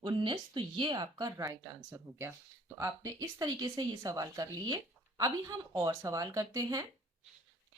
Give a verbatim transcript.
उन्नीस, तो ये आपका राइट आंसर हो गया। तो आपने इस तरीके से ये सवाल कर लिए। अभी हम और सवाल करते हैं।